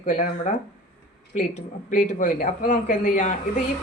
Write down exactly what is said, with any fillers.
നമ്മുടെ pleat pleat point. അപ്പോൾ നമുക്ക് എന്ത് ചെയ്യാം, ഇത് ഈ